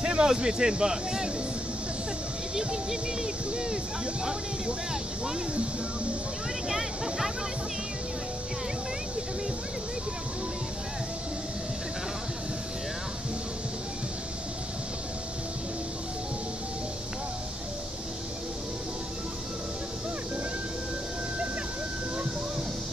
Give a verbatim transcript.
Tim owes me ten bucks. If you can give me any clues, I'll donate it back. Do it again. I want to see you do it again. If you make it, I mean, if I can make it, I'll donate it back. Yeah.